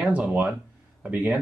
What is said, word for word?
hands on one, I began